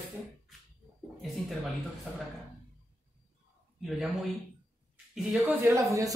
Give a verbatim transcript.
este, este intervalito que está por acá, y lo llamo i. Y si yo considero la función